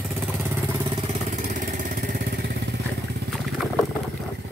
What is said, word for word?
(no speech)